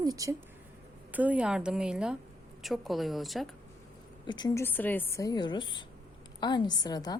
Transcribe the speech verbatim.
Bunun için tığ yardımıyla çok kolay olacak. Üçüncü sıraya sayıyoruz. Aynı sıradan